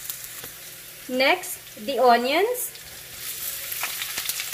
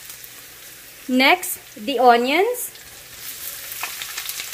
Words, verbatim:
Next, the onions.